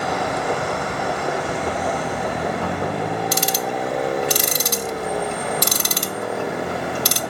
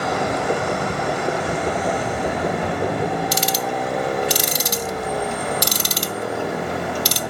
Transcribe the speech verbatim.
(no speech)